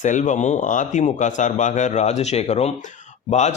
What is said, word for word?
செல்வமும், அதிமுக சார்பாக ராஜசேகரும், பாஜக